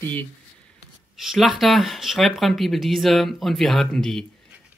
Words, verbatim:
die Schlachter Schreibbrandbibel, diese, und wir hatten die